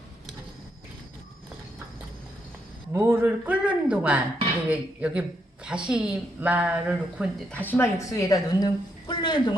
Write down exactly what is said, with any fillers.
무를 끓는 동안 여기 다시마를 넣고 다시마 육수에다 넣는 끓는 동안